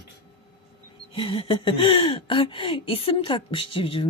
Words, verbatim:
İsim takmış civciv.